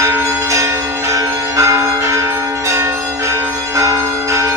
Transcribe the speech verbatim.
(no speech)